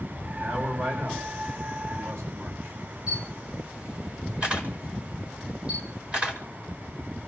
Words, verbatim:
Now we're right up. We must march.